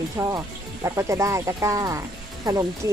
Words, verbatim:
ช่อแล้วก็จะได้ตะกร้าขนมจีน